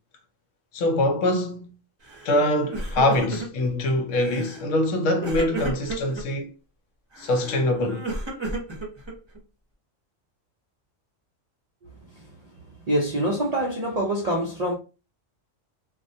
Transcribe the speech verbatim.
So purpose turned habits into a list, and also that made consistency sustainable. Yes, you know, sometimes, you know, purpose comes from